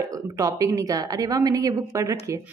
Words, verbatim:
Topic निकाला, अरे वाह मैंने ये बुक पढ़ रखी है।